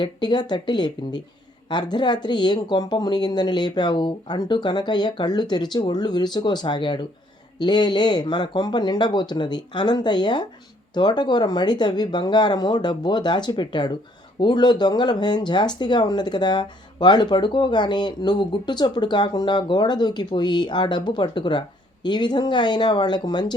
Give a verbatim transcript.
గట్టిగా తట్టి లేపింది. అర్ధరాత్రి ఏం కొంప మునిగిందని లేపావు అంటూ కనకయ్య కళ్ళు తెరిచి ఒళ్ళు విరుచుకోసాగాడు. లే లే మన కొంప నిండబోతున్నది. అనంతయ్య తోటకూర మడి తవ్వి బంగారమో డబ్బో దాచిపెట్టాడు. ఊళ్ళో దొంగల భయం జాస్తిగా ఉన్నది కదా, వాళ్ళు పడుకోగానే నువ్వు గుట్టు చప్పుడు కాకుండా గోడ దూకిపోయి ఆ డబ్బు పట్టుకురా. ఈ విధంగా అయినా వాళ్లకు మంచి